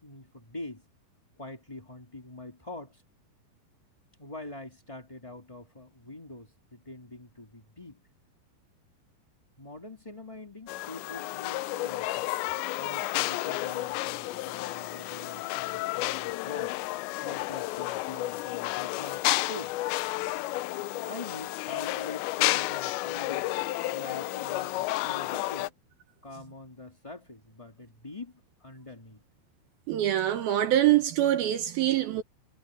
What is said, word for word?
me for days, quietly haunting my thoughts while I started out of uh, windows pretending to be deep. Modern cinema endings feel unexpected, honestly, because I am thinking about whether we should extend the plot or just enjoy the judgment fully. I miss how scripts felt rational, like uh, they were calm on the surface but deep underneath. Yeah, modern stories feel more